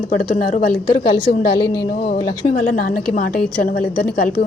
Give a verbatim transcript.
పడుతున్నారు. వాళ్ళిద్దరూ కలిసి ఉండాలి. నేను లక్ష్మి వాళ్ళ నాన్నకి మాట ఇచ్చాను వాళ్ళిద్దరిని కలిపి